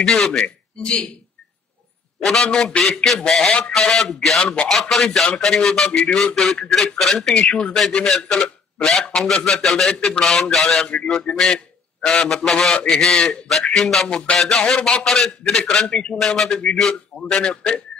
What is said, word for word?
video ने जी उन्होंने देख के बहुत सारा ज्ञान बहुत सारी जानकारी उन्होंने वीडियो जो करंट इशूज ने जिन्हें अजकल ब्लैक फंगस का चल रहा है बनाने जा रहा वीडियो जिन्हें मतलब यह वैक्सीन का मुद्दा है या होर बहुत सारे जो करंट इशू ने उन्होंने वीडियो होंगे ने उत्ते